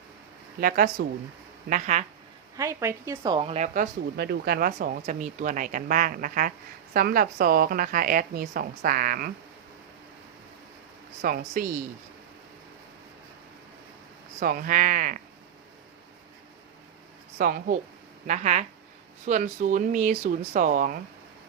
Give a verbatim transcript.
แล้วก็ศูนย์นะคะให้ไปที่สองแล้วก็ศูนย์มาดูกันว่าสองจะมีตัวไหนกันบ้างนะคะสำหรับสองนะคะแอดมีสองสามสองสี่สองห้าสองหกนะคะส่วนศูนย์มีศูนย์สอง